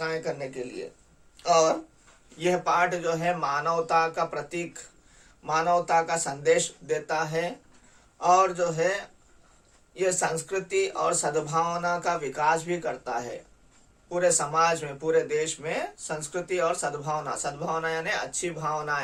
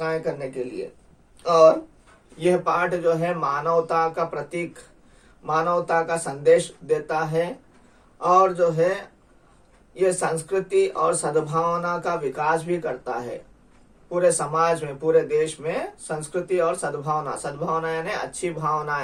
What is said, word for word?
करने के लिए। और यह पाठ जो है मानवता का प्रतीक, मानवता का संदेश देता है और जो है ये संस्कृति और सद्भावना का विकास भी करता है। पूरे समाज में, पूरे देश में संस्कृति और सद्भावना, सद्भावना यानी अच्छी भावना